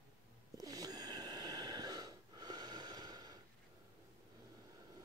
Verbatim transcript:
(no speech)